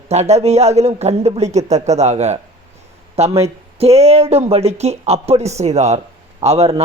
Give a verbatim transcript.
தடவையாகிலும் கண்டுபிடிக்கத்தக்கதாக தம்மை தேடும்படிக்கு அப்படி செய்தார். அவர்